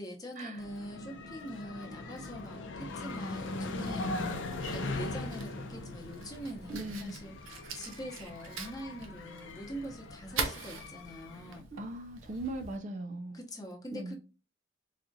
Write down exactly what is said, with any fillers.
예전에는 쇼핑을 나가서 막 했지만 요즘에 예전에는 그렇게 했지만 요즘에는 네. 사실 집에서 온라인으로 모든 것을 다 살 수가 있잖아요. 아 정말 맞아요. 그쵸. 근데 음. 그